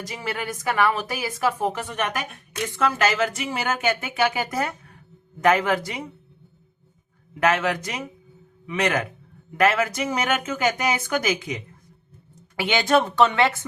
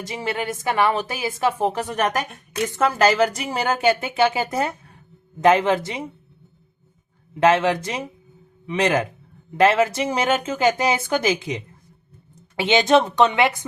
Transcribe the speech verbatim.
Diverging mirror इसका नाम होता है, ये इसका फोकस हो जाता है, इसको हम डाइवर्जिंग मिरर कहते हैं। क्या कहते हैं? Diverging diverging mirror. Diverging mirror क्यों कहते हैं इसको? देखिए, ये जो कॉन्वेक्स